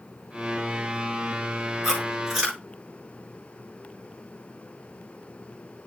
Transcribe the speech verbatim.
(no speech)